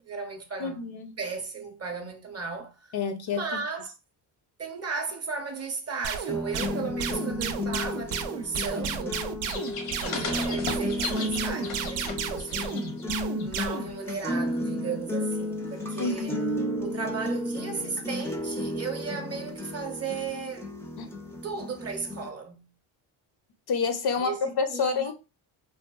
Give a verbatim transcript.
geralmente paga Uhum. péssimo, paga muito mal, É, aqui é terrível. mas tentar, assim, forma de estágio. Eu, pelo menos, quando eu estava ali cursando, eu tive um estágio, né, tipo assim, mal remunerado, digamos assim, porque o trabalho de assistente, eu ia meio que fazer tudo para a escola. Tu ia ser E uma esse professora, tudo hein?